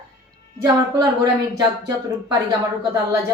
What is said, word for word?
যে আমার পোলার বড় আমি যতটুকু পারি আমার কথা আল্লাহ